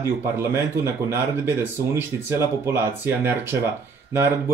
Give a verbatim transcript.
u parlamentu nakon naredbe da se uništi cijela populacija nerčeva. Naredbu